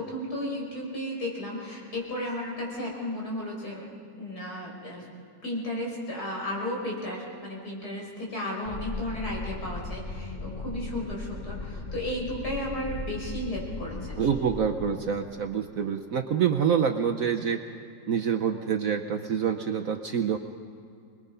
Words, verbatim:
প্রথম তো ইউটিউবেই দেখলাম। এরপরে আমার কাছে এখন মনে হলো যে না Pinterest আ আরো বেটার। মানে Pinterest থেকে আরো অনেক ধরনের আইডিয়া পাওয়া যায়। ও খুবই সুন্দর, সুন্দর। তো এই দুটাই আমার বেশি হেল্প করেছে আসলে। উপকার করেছে। আচ্ছা বুঝতে পেরেছি। না খুবই ভালো লাগলো যে এই যে নিজের মধ্যে যে একটা সৃজনশীলতা ছিল